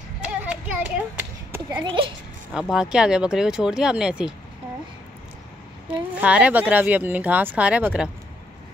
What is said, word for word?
अब भाग के आ गए, बकरे को छोड़ दिया आपने ऐसे ही? खा रहा है बकरा भी अपनी घास, खा रहा है बकरा।